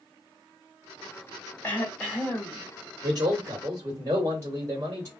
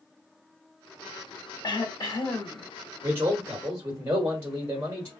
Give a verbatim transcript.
Rich old couples with no one to leave their money to